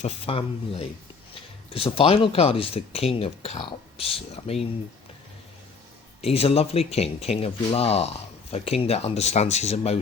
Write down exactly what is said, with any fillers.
for family. Because the final card is the King of Cups. I mean, he's a lovely king, king of love, a king that understands his emotions.